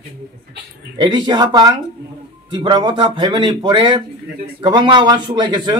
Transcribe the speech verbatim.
Edi si hapang, Tripura Botha Family Pore, Kabangma Wan Suklai Kesung.